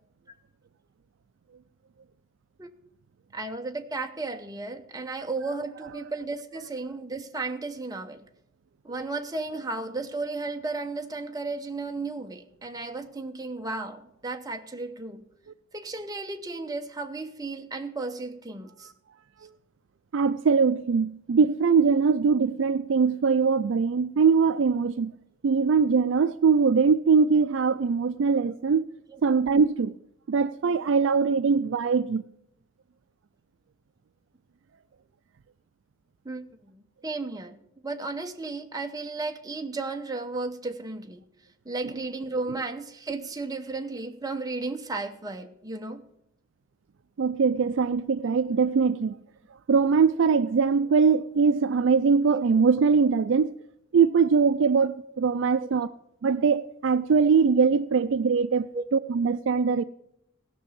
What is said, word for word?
I was at a cafe earlier and I overheard two people discussing this fantasy novel. One was saying how the story helped her understand courage in a new way, and I was thinking, wow, that's actually true. Fiction really changes how we feel and perceive things. Absolutely. Different genres do different things for your brain and your emotion. Even genres you wouldn't think you have emotional lessons sometimes do. That's why I love reading widely. Hmm. Same here. But honestly, I feel like each genre works differently. Like reading romance hits you differently from reading sci fi, you know? Okay, okay, scientific, right? Definitely. Romance, for example, is amazing for emotional intelligence. People joke about romance now, but they actually really pretty great to understand the